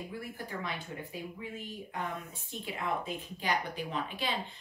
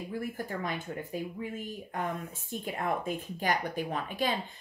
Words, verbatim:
they really put their mind to it, if they really um, seek it out, they can get what they want. Again,